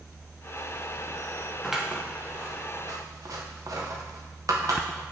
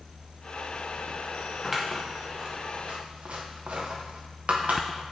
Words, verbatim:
(no speech)